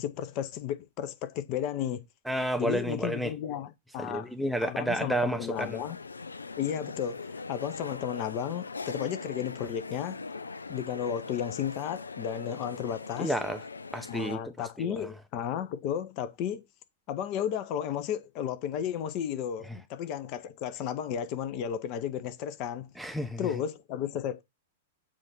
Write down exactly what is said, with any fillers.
perspektif perspektif beda nih. Ah, Jadi boleh nih, mungkin boleh nih. beda. Bisa Uh, jadi ini ada abang ada sama ada teman-teman masukan. abang, iya betul. Abang sama teman abang tetap aja kerjain proyeknya dengan waktu yang singkat dan dengan orang terbatas. Iya, pasti Nah, itu pasti tapi, bang. ah betul. Tapi abang ya udah kalau emosi luapin aja emosi gitu. Tapi jangan ke ke atasan abang ya, cuman ya luapin aja biar nggak stres kan. Terus habis selesai